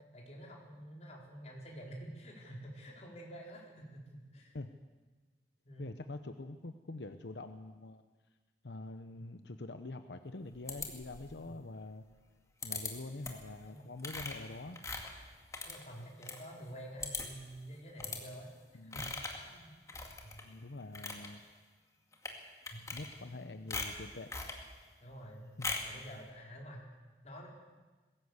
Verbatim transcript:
tại kiểu nó học nó học ngành xây dựng không liên quan lắm. Vì chắc nó chủ cũng, cũng, cũng kiểu chủ động uh, chủ chủ động đi học hỏi kiến thức này kia đấy, đi ra mấy chỗ và làm việc luôn ấy, hoặc là có mối quan hệ ở đó. Cái phòng chắc chỉ có người quen ấy, giới, giới thiệu cho ấy. Đúng là nhất quan hệ nhiều tiền tệ. Đúng rồi, bây giờ à, đúng rồi, nó